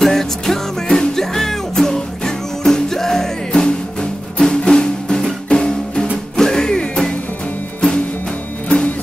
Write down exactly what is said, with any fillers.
That's coming down from you today.